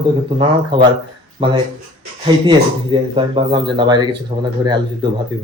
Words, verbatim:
কিন্তু নানান খাবার মানে খাইতেই আছে, আমি ভাবলাম যে না বাইরে কিছু খাবো না, ঘরে আলু সিদ্ধ ভাতই